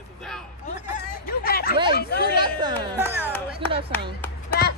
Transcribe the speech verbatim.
You got Wait, scoot up some. Scoot up some.